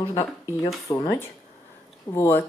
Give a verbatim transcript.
Нужно ее сунуть. Вот.